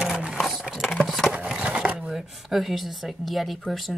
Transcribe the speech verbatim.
And it's, it's, uh, it's really weird. Oh, here's this like Yeti person.